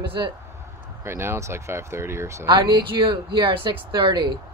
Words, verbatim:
Is it? Right now it's like five thirty or so. I need you here at six thirty.